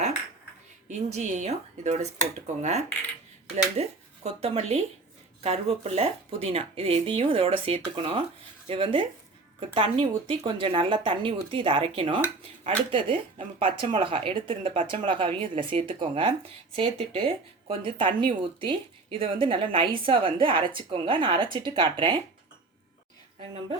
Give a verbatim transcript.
இஞ்சியையும் இதோட போட்டுக்கோங்க. இதில் வந்து கொத்தமல்லி, கருவேப்பிலை, புதினா இது எதையும் இதோட சேர்த்துக்கணும். இது வந்து தண்ணி ஊற்றி கொஞ்சம் நல்லா தண்ணி ஊற்றி இதை அரைக்கணும். அடுத்தது நம்ம பச்சை மிளகா எடுத்துருந்த பச்சை மிளகாவையும் இதில் சேர்த்துக்கோங்க. சேர்த்துட்டு கொஞ்சம் தண்ணி ஊற்றி இதை வந்து நல்லா நைஸாக வந்து அரைச்சிக்கோங்க. நான் அரைச்சிட்டு காட்டுறேன். நம்ம